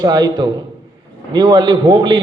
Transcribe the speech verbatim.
ಆಯಿತು, ನೀವು ಅಲ್ಲಿ ಹೋಗಲಿಲ್ಲ.